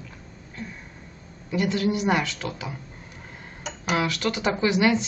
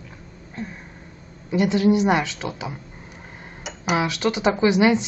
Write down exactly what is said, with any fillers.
Я даже не знаю, что там. Что-то такое, знаете,